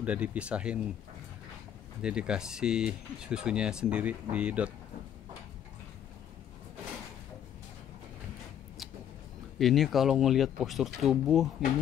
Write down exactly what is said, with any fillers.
udah dipisahin, jadi dikasih susunya sendiri di dot. Ini kalau ngelihat postur tubuh ini